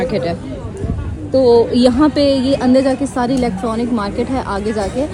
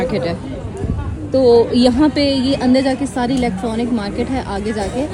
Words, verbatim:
Market है। तो यहाँ पे ये अंदर जाके सारी इलेक्ट्रॉनिक मार्केट है, आगे जाके